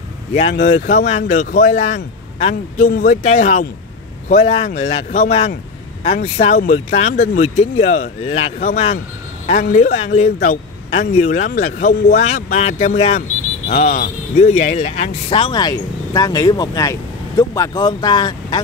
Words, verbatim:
Và người không ăn được khoai lang ăn chung với trái hồng. Khoai lang là không ăn, ăn sau mười tám đến mười chín giờ là không ăn. Ăn nếu ăn liên tục, ăn nhiều lắm là không quá ba trăm gram. Ờ, như vậy là ăn sáu ngày, ta nghỉ một ngày. Chúc bà con ta ăn